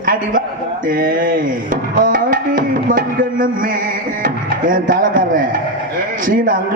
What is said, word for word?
அடிவா ஆடி மங்கனமே என் தலைக்காரன் சீனா